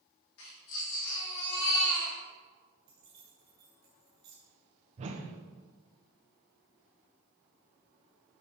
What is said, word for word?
(no speech)